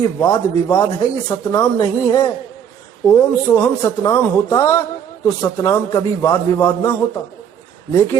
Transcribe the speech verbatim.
ये वाद विवाद है, ये सतनाम नहीं है। ओम सोहम सतनाम होता तो सतनाम कभी वाद विवाद ना होता। लेकिन